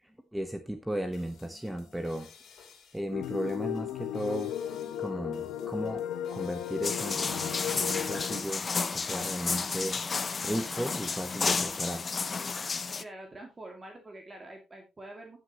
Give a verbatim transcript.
ese tipo de alimentación, pero eh, mi problema es más que todo como cómo convertir eso en un platillo que sea realmente rico y fácil de preparar. Claro, transformarlo, porque claro, hay, hay, puede haber